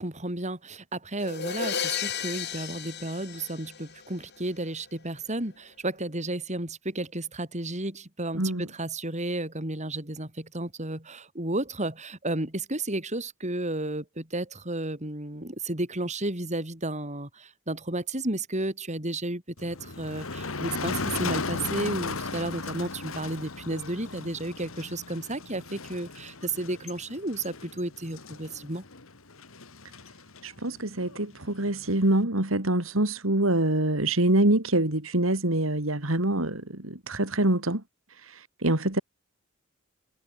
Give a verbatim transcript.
comprends bien. Après, heu, voilà, c'est sûr qu'il peut y avoir des périodes où c'est un petit peu plus compliqué d'aller chez des personnes. Je vois que tu as déjà essayé un petit peu quelques stratégies qui peuvent un petit peu Mmh. te rassurer, heu, comme les lingettes désinfectantes, heu, ou autres. Hem, est-ce que c'est quelque chose que, heu, peut-être, hem, s'est déclenché vis-à-vis d'un d'un traumatisme? Est-ce que tu as déjà eu peut-être, heu, une expérience qui s'est mal passée? Ou tout à l'heure notamment tu me parlais des punaises de lit, tu as déjà eu quelque chose comme ça qui a fait que ça s'est déclenché ou ça a plutôt été, heu, progressivement? Je pense que ça a été progressivement, en fait, dans le sens où, heu, j'ai une amie qui a eu des punaises, mais, heu, il y a vraiment, heu, très, très longtemps et en fait